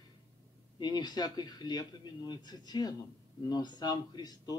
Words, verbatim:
И не всякий хлеб именуется телом, но сам Христос